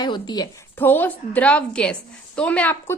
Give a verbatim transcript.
होती है ठोस, द्रव, गैस। तो मैं आपको